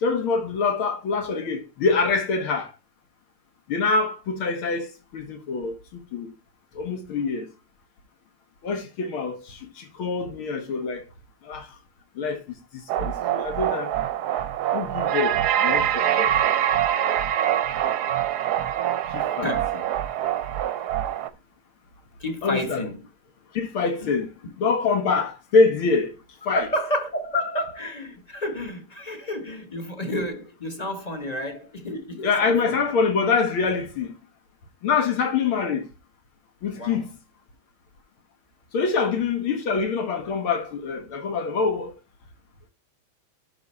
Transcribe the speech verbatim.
Tell me what the last last one again. They arrested her. They now put her inside prison for two to almost three years. When she came out, she, she called me and she was like, ah, life is this. And this. I told her, who give up? Not for keep fighting. Keep Understand? fighting. Keep fighting. Don't come back. Stay there. Fight. you, you you sound funny, right? Yeah, I might sound funny, but that's reality. Now she's happily married with Wow. kids. So if she have given if she have given up and come back to uh, and come back, oh,